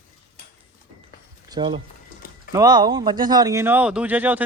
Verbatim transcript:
ਚਲੋ ਨਵਾਓ ਮੱਝਾਂ ਸਾਰੀਆਂ ਨਵਾਓ ਦੂਜੇ ਚੌਥੇ